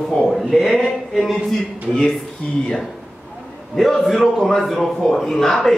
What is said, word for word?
four le enithi yesikia leyo zero comma zero four ingabe